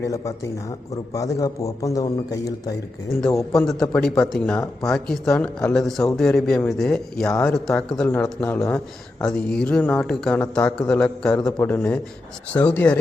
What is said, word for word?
இதில் பார்த்தீங்கன்னா ஒரு பாதுகாப்பு ஒப்பந்தம் ஒன்று கையெழுத்தாயிருக்கு. இந்த ஒப்பந்தத்தை படி பார்த்தீங்கன்னா பாகிஸ்தான் அல்லது சவுதி அரேபியா மீது யார் தாக்குதல் நடத்தினாலும் அது இரு நாட்டுக்கான தாக்குதலை கருதப்படுன்னு சவுதி அரேபியா